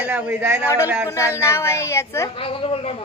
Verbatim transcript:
नाव आहे याचं.